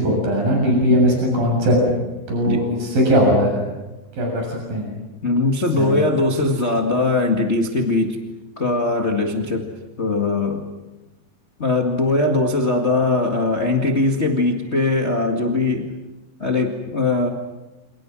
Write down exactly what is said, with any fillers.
होता है ना टीपीएमएस में कॉन्सेप्ट, तो इससे क्या होता है, क्या कर सकते हैं उससे दो या इसमें? दो से ज़्यादा एंटिटीज के बीच का रिलेशनशिप, दो या दो से ज़्यादा एंटिटीज के बीच पे अ, जो भी लाइक